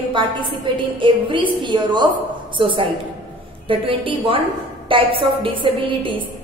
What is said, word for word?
participate in every sphere of society. The twenty-one types of disabilities